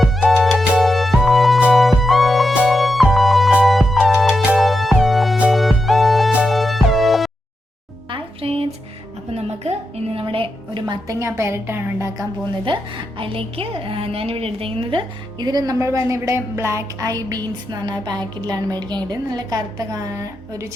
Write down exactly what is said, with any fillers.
അപ്പോൾ നമുക്ക് ഇന്ന് നമ്മുടെ ഒരു മത്തങ്ങ പെരട്ടാണ് ഉണ്ടാക്കാൻ പോകുന്നത്. അതിലേക്ക് ഞാനിവിടെ എടുത്തിരിക്കുന്നത് ഇതിൽ നമ്മൾ പറഞ്ഞ ഇവിടെ ബ്ലാക്ക് ഐ ബീൻസ് എന്ന് പറഞ്ഞ പാക്കറ്റിലാണ് മേടിക്കാൻ കിട്ടുന്നത്. നല്ല കറുത്ത ഒരു